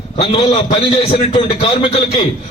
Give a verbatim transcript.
అందువల్ల పనిచేసినటువంటి కార్మికులకి